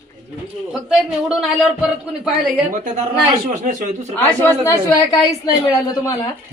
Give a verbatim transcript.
फक्त निवडून आल्यावर परत कुणी पाहिलं आश्वासनाशिवाय काहीच नाही मिळालं तुम्हाला.